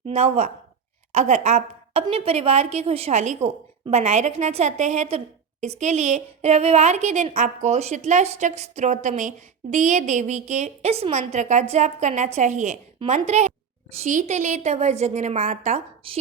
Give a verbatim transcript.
नौवां, अगर आप अपने परिवार की खुशहाली को बनाए रखना चाहते हैं तो इसके लिए रविवार के दिन आपको शीतलाष्टक स्तोत्र में दिए देवी के इस मंत्र का जाप करना चाहिए। मंत्र है, शीतले तव जगन्माता